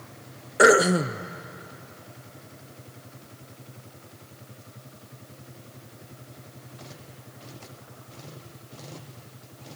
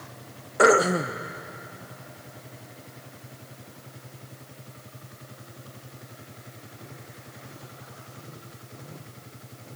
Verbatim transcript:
(no speech)